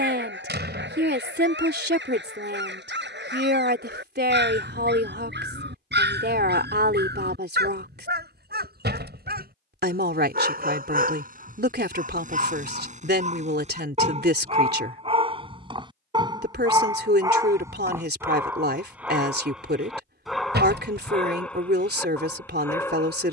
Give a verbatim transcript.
land. Here is simple shepherd's land. Here are the fairy hollyhocks, and there are Ali Baba's rocks. I'm all right, she cried brightly. Look after Papa first, then we will attend to this creature. The persons who intrude upon his private life, as you put it, are conferring a real service upon their fellow citizens.